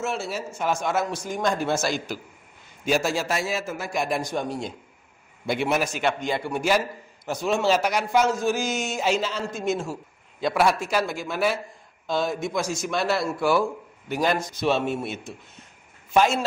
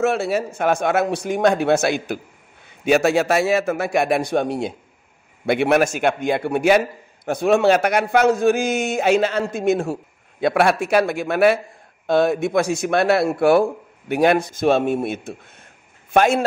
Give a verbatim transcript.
ngobrol dengan salah seorang muslimah di masa itu. Dia tanya-tanya tentang keadaan suaminya, bagaimana sikap dia. Kemudian Rasulullah mengatakan, fangzuri aina anti minhu. Ya, perhatikan bagaimana uh, di posisi mana engkau dengan suamimu itu. Fa inna